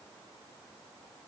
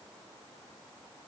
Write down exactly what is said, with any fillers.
(no speech)